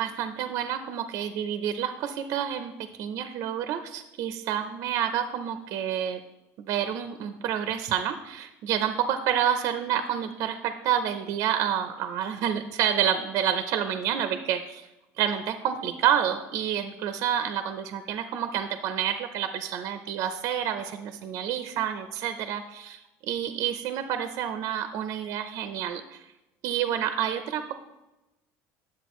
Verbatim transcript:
Bastante buena como que dividir las cositas en pequeños logros, quizás me haga como que ver un, un progreso, ¿no? Yo tampoco esperaba ser una conductora experta del día a, a- o sea, de la, de la noche a la mañana, porque realmente es complicado y incluso en la conducción tienes como que anteponer lo que la persona de ti va a hacer, a veces lo señalizan, etcétera. Y, y sí me parece una, una idea genial. Y bueno, hay otra,